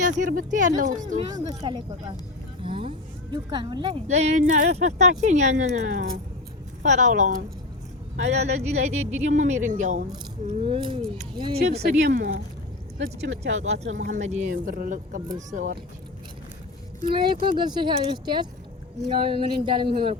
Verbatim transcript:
ያሲር ብት ያለው ውስጥ በሳለ ቆጣ ዱካን ወላሂ ለእና ለሶስታችን ያንን ፈራውላውን አላ ለዚህ ላይ ደግሞ ሚሪንዳው ቺፕስ ደግሞ በዚህ የምታወጣት መሐመድ ብር ለቀበል ሰወር ማይኮ ገብሰሻል እስቲያት ነው ሚሪንዳ ለምን ሆነው